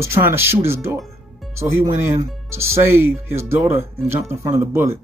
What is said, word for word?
was trying to shoot his daughter. So he went in to save his daughter and jumped in front of the bullet.